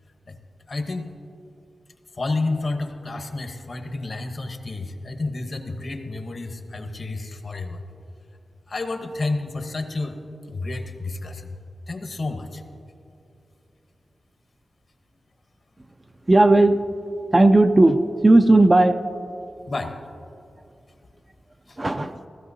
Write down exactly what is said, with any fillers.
Like, I think falling in front of classmates, forgetting lines on stage, I think these are the great memories I will cherish forever. I want to thank you for such a great discussion. Thank you so much. Yeah, well, thank you too. See you soon. Bye. Bye.